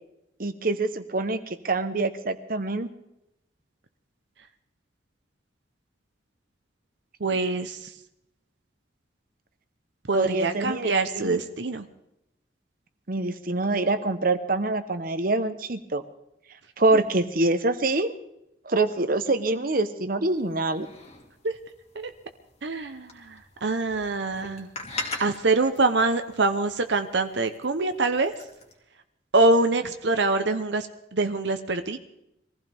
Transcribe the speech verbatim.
¿Y qué se supone que cambia exactamente? Pues podría cambiar su destino. Mi destino de ir a comprar pan a la panadería de Gonchito. Porque si es así, prefiero seguir mi destino original. Ah, ¿hacer un fama famoso cantante de cumbia, tal vez? ¿O un explorador de junglas, de junglas perdidas?